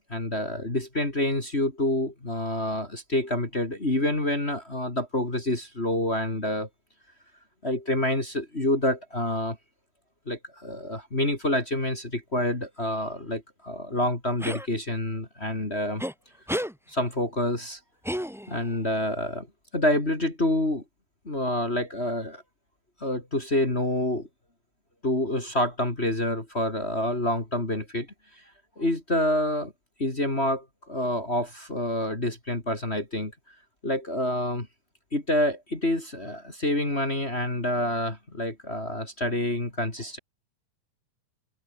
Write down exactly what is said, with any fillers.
and uh, discipline trains you to uh, stay committed even when uh, the progress is slow, and uh, it reminds you that uh, like uh, meaningful achievements required uh, like uh, long term dedication and uh, some focus, and uh, the ability to uh, like uh, uh, to say no to a short term pleasure for a long term benefit is the is a mark uh, of uh, disciplined person, I think. Like um, it uh, it is uh, saving money and uh, like uh, studying consistent